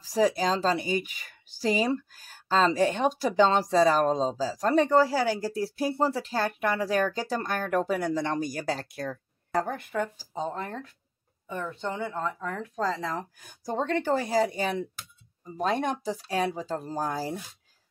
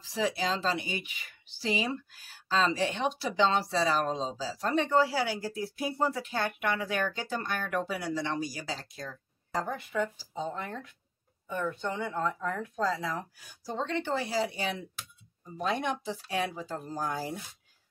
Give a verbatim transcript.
opposite end on each seam. Um, it helps to balance that out a little bit. So I'm going to go ahead and get these pink ones attached onto there, get them ironed open, and then I'll meet you back here. Have our strips all ironed, or sewn and ironed flat now. So we're going to go ahead and line up this end with a line